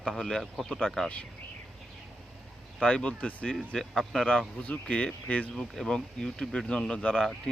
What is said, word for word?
তাহলে কত টাকা আসে। তাই বলতেছি যে আপনারা হুজুকে ফেসবুক এবং ইউটিউবের জন্য যারা